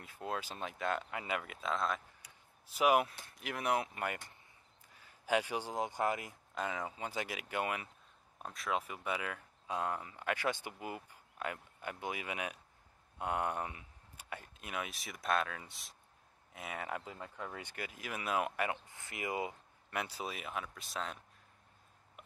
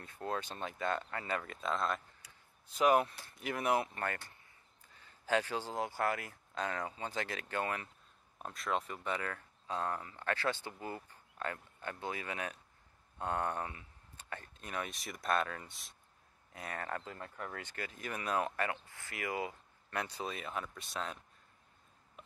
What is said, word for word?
twenty-four or something like that. I never get that high. So even though my head feels a little cloudy, I don't know, once I get it going, I'm sure I'll feel better. Um, I trust the Whoop. I, I believe in it. Um, I, you know, you see the patterns, and I believe my recovery is good, even though I don't feel mentally one hundred percent